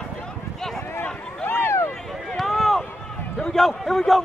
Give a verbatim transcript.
Here we go, here we go.